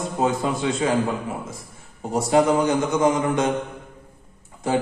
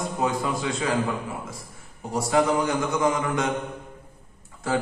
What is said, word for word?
Poisson's ratio and bulk modulus. So question നമുക്ക് എന്തൊക്കെ തന്നിട്ടുണ്ട്?